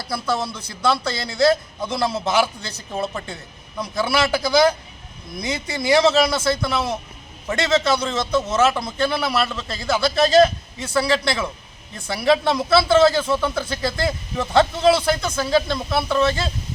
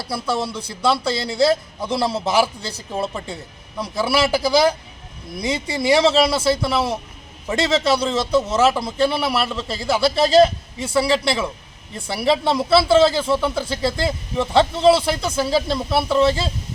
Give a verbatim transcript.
ಅಂತಕ್ಕಂಥ ಒಂದು ಸಿದ್ಧಾಂತ ಏನಿದೆ ಅದು ನಮ್ಮ ಭಾರತ ದೇಶಕ್ಕೆ ಒಳಪಟ್ಟಿದೆ. ನಮ್ಮ ಕರ್ನಾಟಕದ ನೀತಿ ನಿಯಮಗಳನ್ನು ಸಹಿತ ನಾವು ಪಡಿಬೇಕಾದರೂ ಇವತ್ತು ಹೋರಾಟ ಮುಖೇನ ಮಾಡಬೇಕಾಗಿದೆ. ಅದಕ್ಕಾಗಿ ಈ ಸಂಘಟನೆಗಳು ಈ ಸಂಘಟನೆ ಮುಖಾಂತರವಾಗಿ ಸ್ವಾತಂತ್ರ್ಯ ಸಿಕ್ಕೈತಿ. ಇವತ್ತು ಹಕ್ಕುಗಳು ಸಹಿತ ಸಂಘಟನೆ ಮುಖಾಂತರವಾಗಿ